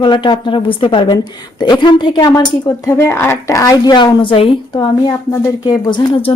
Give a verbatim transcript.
গলাটা আপনারা বুঝতে পারবেন। তো এখান থেকে আমার কি করতে হবে, একটা আইডিয়া অনুযায়ী তো আমি আপনাদেরকে বোঝানোর জন্য